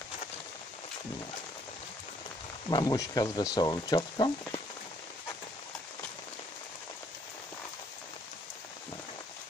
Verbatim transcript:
Mamuśka z wesołą ciotką.